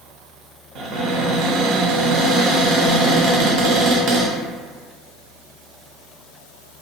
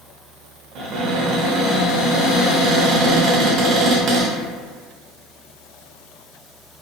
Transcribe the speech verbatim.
(no speech)